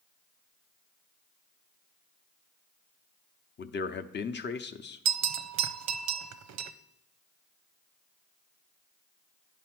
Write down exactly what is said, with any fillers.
Would there have been traces?